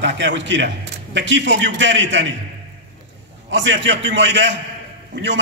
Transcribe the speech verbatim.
el, hogy kire. De ki fogjuk deríteni. Azért jöttünk ma ide, hogy nyomás